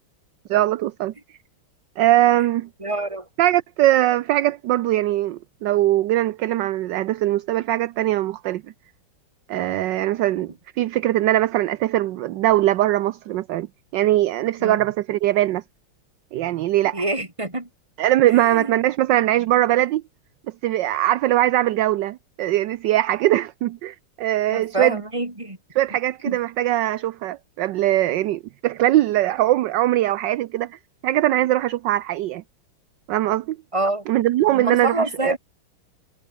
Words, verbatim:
ان شاء الله توصل. أم، يا رب. في حاجات في حاجات برضو يعني، لو جينا نتكلم عن الأهداف للمستقبل في حاجات تانية مختلفة. آه، يعني مثلا في فكرة إن أنا مثلا أسافر دولة بره مصر مثلا. يعني نفسي أجرب مم. أسافر اليابان مثلا. يعني ليه لأ؟ أنا م- ما ما أتمناش مثلا أعيش بره بلدي. بس عارفة لو عايزة أعمل جولة، آه، يعني سياحة كده. آه، شوية فاهمك. شوية حاجات كده محتاجة أشوفها قبل، يعني في خلال عمر عمري أو حياتي كده. في حاجات أنا عايزة أروح أشوفها على الحقيقة. فاهمة قصدي؟ اه، من ضمنهم إن أنا أروح بصراحة أش... الصيف